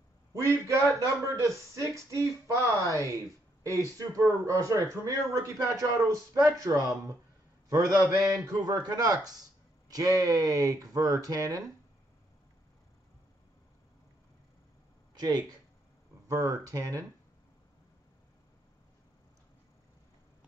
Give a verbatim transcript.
We've got number to sixty-five, a super, oh, sorry, Premier Rookie Patch Auto Spectrum for the Vancouver Canucks, Jake Virtanen. Jake Virtanen.